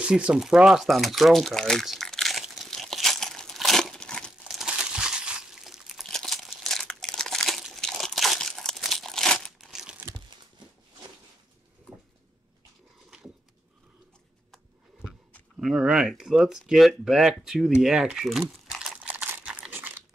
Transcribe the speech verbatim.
See some frost on the chrome cards. All right, let's get back to the action.